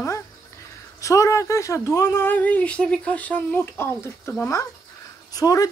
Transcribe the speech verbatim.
Sonra arkadaşlar Doğan abi işte birkaç tane not aldırttı bana. Sonra